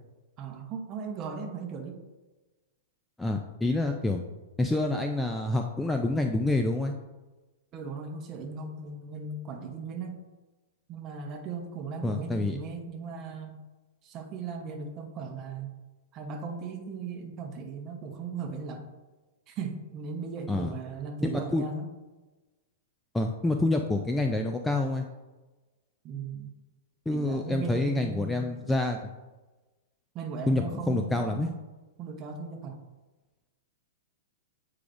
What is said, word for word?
Ờ, không, không em gọi đi, anh trước đi. À, ý là kiểu ngày xưa là anh là học cũng là đúng ngành đúng nghề đúng không anh? Ừ đúng rồi, hồi xưa anh học ngành quản lý kinh doanh đấy, nhưng mà ra trường cũng làm đúng Vâng, tại ngành đúng vì nghề, nhưng mà sau khi làm việc được tầm khoảng là hai ba công ty thì em cảm thấy nó cũng không hợp với lắm, nên bây giờ anh cũng à, là làm tự nhưng mà do ở thu nhà thôi. ờ, nhưng mà thu nhập của cái ngành đấy nó có cao không anh? Ừ. Đánh giá Chứ em ngành thấy ngành của ngành em ra ngành của thu em nhập nó cũng không được không cao lắm ấy. không được cao thu nhập hẳn.